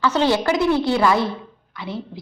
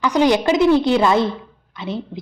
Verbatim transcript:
అసలు ఎక్కడిది నీకీ రాయి అని